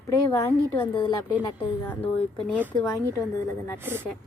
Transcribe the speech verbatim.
அப்படியே வாங்கிட்டு வந்ததில் அப்படியே நட்டது தான். அந்த இப்போ நேற்று வாங்கிட்டு வந்ததில் அதை நட்டுருக்கேன்.